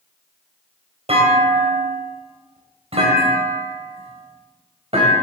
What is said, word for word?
(no speech)